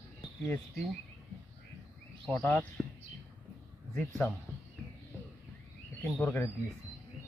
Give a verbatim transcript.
TSP, potash, gypsum তিন প্রকারের দিয়েছি।